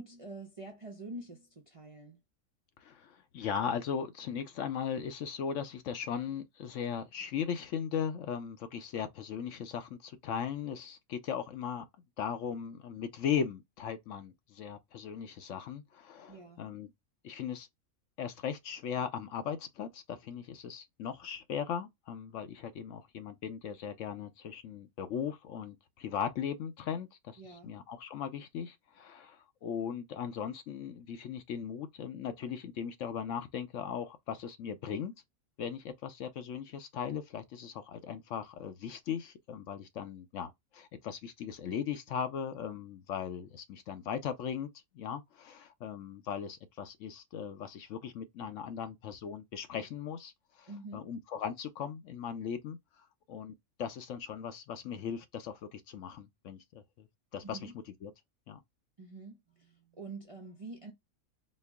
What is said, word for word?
äh, sehr Persönliches zu teilen? Ja, also zunächst einmal ist es so, dass ich das schon sehr schwierig finde, ähm, wirklich sehr persönliche Sachen zu teilen. Es geht ja auch immer darum, äh, mit wem teilt man sehr persönliche Sachen. Ja, Ähm, ich finde es erst recht schwer am Arbeitsplatz. Da finde ich, ist es noch schwerer, ähm, weil ich halt eben auch jemand bin, der sehr gerne zwischen Beruf und Privatleben trennt. Das ist ja, mir auch schon mal wichtig. Und ansonsten, wie finde ich den Mut? Ähm, natürlich, indem ich darüber nachdenke auch, was es mir bringt, wenn ich etwas sehr Persönliches teile. Vielleicht ist es auch halt einfach, äh, wichtig, ähm, weil ich dann, ja, etwas Wichtiges erledigt habe, ähm, weil es mich dann weiterbringt, ja, ähm, weil es etwas ist, äh, was ich wirklich mit einer anderen Person besprechen muss, äh, mhm. um voranzukommen in meinem Leben. Und das ist dann schon was, was mir hilft, das auch wirklich zu machen, wenn ich da das was mich Mhm. motiviert, ja. Mhm. Und ähm, wie